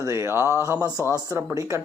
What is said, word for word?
அது ஆகம சாஸ்திரப்படி